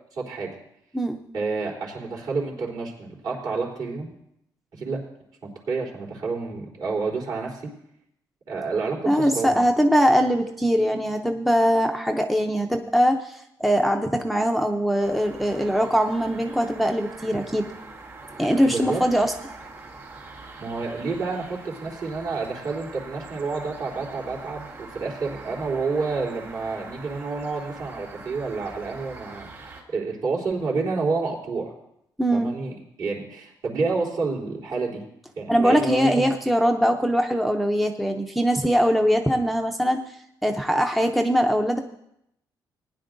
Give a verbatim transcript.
قصاد حاجة مم. آه عشان ادخلهم انترناشونال اقطع علاقتي بيهم؟ اكيد لا، مش منطقية عشان ادخلهم او ادوس على نفسي. آه العلاقة لا بس خسرانة. هتبقى أقل بكتير، يعني هتبقى حاجة، يعني هتبقى آه، قعدتك معاهم أو آه، آه، العلاقة عموما بينكم هتبقى أقل بكتير أكيد. يعني أنت مش هتبقى فاضي بالظبط. أصلا. ما هو ليه بقى انا احط في نفسي ان انا ادخله انترناشونال واقعد اتعب اتعب اتعب، وفي الاخر انا وهو لما نيجي انا وهو نقعد مثلا على كافيه ولا على قهوه، مع التواصل ما بيننا انا وهو مقطوع. مم. فاهماني يعني؟ طب ليه اوصل الحاله دي؟ انا يعني بقولك، لان هي هي ممكن. اختيارات بقى، وكل واحد واولوياته. يعني في ناس هي اولوياتها انها مثلا تحقق حياه كريمه لاولادها،